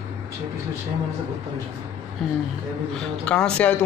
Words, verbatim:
पिछले छः महीने से बहुत परेशान। कहाँ से आए तुम?